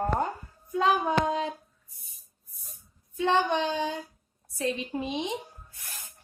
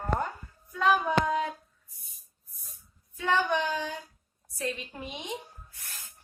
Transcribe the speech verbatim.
flower. Flower. Say with me.